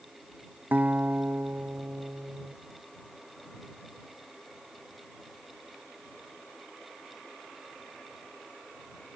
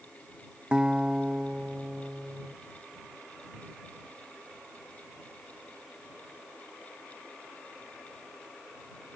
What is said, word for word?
(no speech)